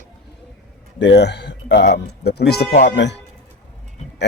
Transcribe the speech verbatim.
There, um, the police department